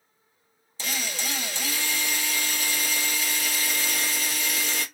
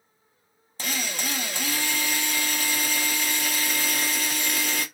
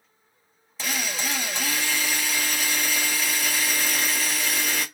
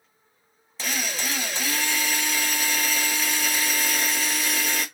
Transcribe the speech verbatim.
(no speech)